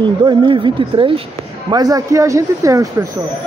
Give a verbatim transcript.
em dois mil e vinte e três, mas aqui a gente tem os pessoal.